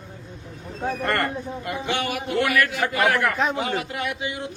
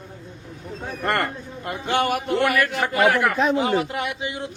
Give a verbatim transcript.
कोण एक शकणार आहे का? गावात राहायचा विरोध